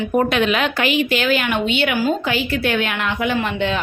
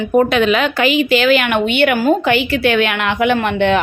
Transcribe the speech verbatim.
போட்டதில் கை தேவையான உயரமும் கைக்கு தேவையான அகலம் அந்த